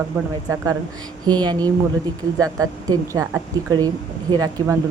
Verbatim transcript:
बनवायचा, कारण हे आणि मुलं देखील जातात त्यांच्या आत्तीकडे हे राखी बांधून